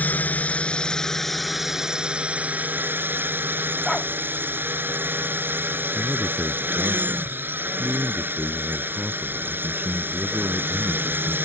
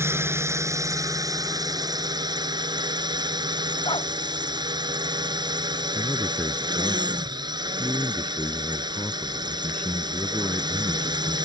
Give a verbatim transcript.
Another phase of process, new industries are like possible as machines liberate energy from